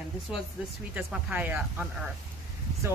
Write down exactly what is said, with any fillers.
And this was the sweetest papaya on earth.